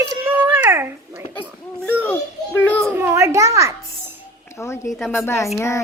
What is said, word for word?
There's more. It's blue. Blue. More dots. Oh, di tambah banyak.